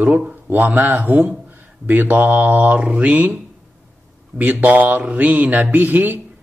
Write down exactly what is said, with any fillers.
وَمَا هُمْ بِضَارِّينَ بِضَارِّينَ بِهِ